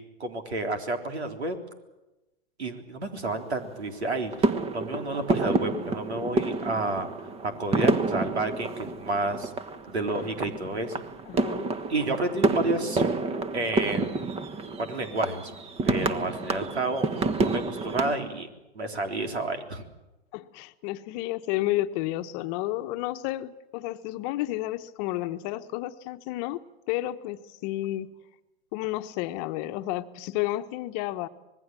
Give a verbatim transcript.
como que hacía páginas web y no me gustaban tanto. Y decía, ay, lo mío no es la página web, que no me voy a, a codear, o sea, al backend, que es más de lógica y todo eso. Y yo aprendí varias, eh, varios lenguajes, pero al fin y al cabo no me gustó nada y me salí de esa vaina. Es que sí, se ve medio tedioso, ¿no? No sé, o sea, supongo que si sabes cómo organizar las cosas, chance no, pero pues sí, como no sé, a ver, o sea, pues si programaste en Java